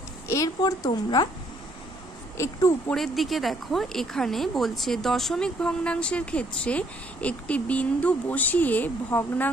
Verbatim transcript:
এরপর তোমরা একটু উপরের দিকে দেখো, এখানে বলছে দশমিক ভগ্নাংশের ক্ষেত্রে একটি বিন্দু বসিয়ে ভগ্নাংশ